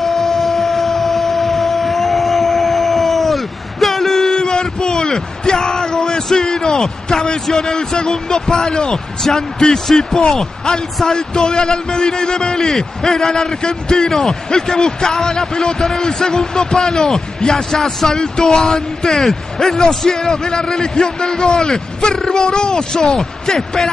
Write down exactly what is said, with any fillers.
Thiago Vecino cabeció en el segundo palo, se anticipó al salto de Alan Medina y de Meli. Era el argentino el que buscaba la pelota en el segundo palo y allá saltó antes en los cielos de la religión del gol fervoroso que espera